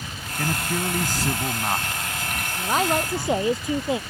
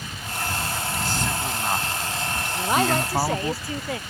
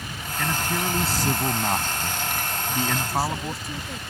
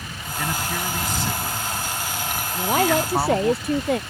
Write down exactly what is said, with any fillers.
in a purely civil matter. Well, I want to say is two things.